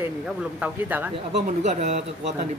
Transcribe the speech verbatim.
Ini kan belum tahu kita kan. Ya, Abang menduga ada kekuatan di